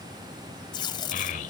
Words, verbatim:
Hey.